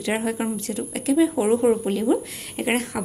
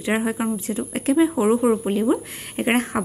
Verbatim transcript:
bitter হয় কাৰণ যিহেতু একেবাৰে সৰু সৰু পুলিবোৰ একেবাৰে